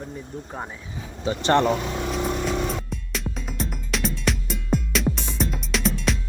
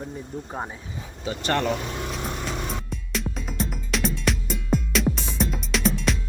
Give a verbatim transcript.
ની દુકાને તો ચાલો